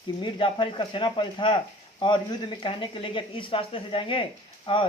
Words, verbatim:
कि मीर जाफर इसका सेनापति था और युद्ध में कहने के लिए गया कि इस रास्ते से जाएंगे और